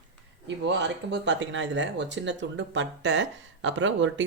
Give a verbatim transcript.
இப்போது அரைக்கும்போது பார்த்திங்கன்னா இதில் ஒரு சின்ன துண்டு பட்டை, அப்புறம் ஒரு டீ